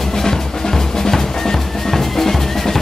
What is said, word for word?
(no speech)